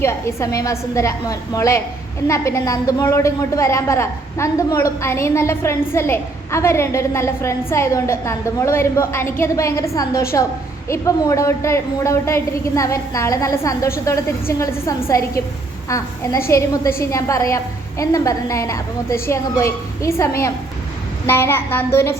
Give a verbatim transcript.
ഈ സമയം വസുന്ധര മോളെ എന്നാൽ പിന്നെ നന്ദുമോളോട് ഇങ്ങോട്ട് വരാൻ പറ. നന്ദുമോളും അനിയും നല്ല ഫ്രണ്ട്സ് അല്ലേ? അവർ രണ്ടുപേരും നല്ല ഫ്രണ്ട്സ് ആയതുകൊണ്ട് നന്ദുമോൾ വരുമ്പോൾ എനിക്കത് ഭയങ്കര സന്തോഷമാവും. ഇപ്പം മൂടവിട്ട മൂടവിട്ടായിട്ടിരിക്കുന്ന അവൻ നാളെ നല്ല സന്തോഷത്തോടെ തിരിച്ചും കളിച്ച് സംസാരിക്കും. ആ എന്നാൽ ശരി മുത്തശ്ശി, ഞാൻ പറയാം എന്നും പറഞ്ഞു നയന. അപ്പോൾ മുത്തശ്ശി അങ്ങ് പോയി. ഈ സമയം നയന നന്ദുവിനെ